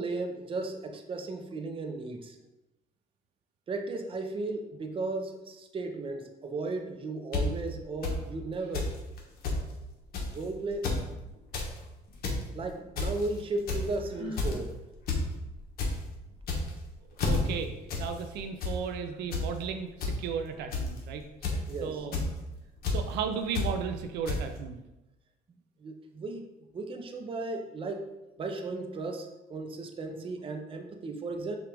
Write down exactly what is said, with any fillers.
Live just expressing feeling and needs. Practice, I feel, because statements avoid you always or you never. Role play, like now we'll shift to the scene four. Okay, now the scene four is the modeling secure attachment, right? Yes. So, so how do we model secure attachment? We we can show by like by showing trust, consistency, and empathy. For example.